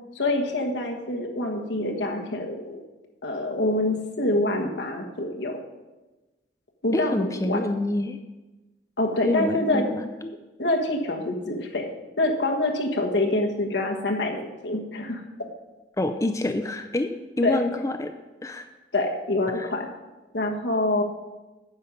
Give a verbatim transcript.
所以现在是旺季的价钱，呃，我们四万八左右，不到很便宜耶。哦，对，但是热热气球是自费，热光热气球这一件事就要三百美金。哦，一千，哎，一万块。对，一万块，然后。